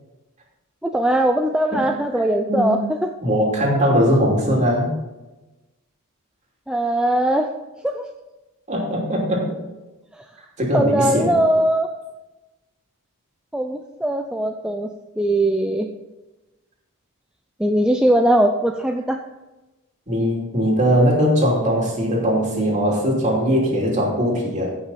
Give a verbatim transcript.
不懂啊，我不知道啊，它什么颜色哦？我看到的是红色啊。啊，这个很明好难显。哦，红色什么东西？你你继续问啊，我我猜不到。你你的那个装东西的东西哦，是装液体还是装固体的？